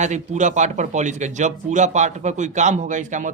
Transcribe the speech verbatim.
पूरा पार्ट पर पॉलिश कर। जब पूरा पार्ट पर कोई काम होगा इसका मतलब